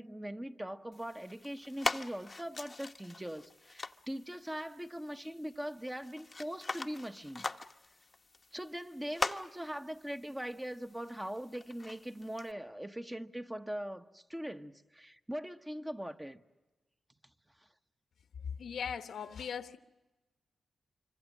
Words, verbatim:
when we talk about education, it is also about the teachers. Teachers have become machine because they have been forced to be machine. So then they will also have the creative ideas about how they can make it more uh, efficiently for the students. What do you think about it? Yes, obviously.